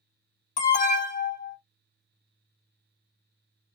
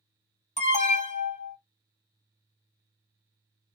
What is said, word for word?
(no speech)